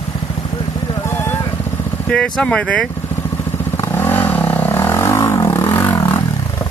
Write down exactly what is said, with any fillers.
Kia sáu mươi tỷ.